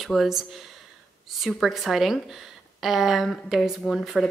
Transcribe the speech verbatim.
which was super exciting. Um, there's one for the